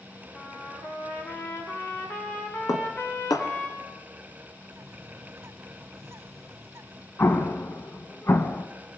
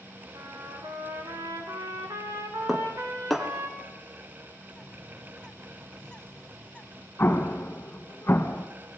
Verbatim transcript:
(no speech)